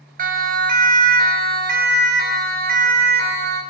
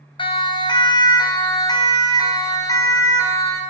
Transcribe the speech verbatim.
(no speech)